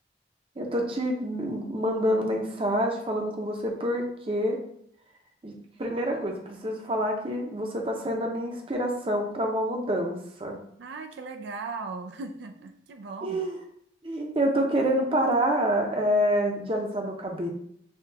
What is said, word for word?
Eu tô te mandando mensagem, falando com você porque, primeira coisa, preciso falar que você está sendo a minha inspiração para uma mudança. Ah, que legal! Que bom! Eu tô querendo parar, é, de alisar meu cabelo.